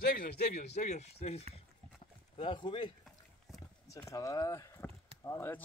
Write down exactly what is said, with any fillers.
زبیرش زبیرش زبیرش زبیرش. خوبی؟ چه خبر؟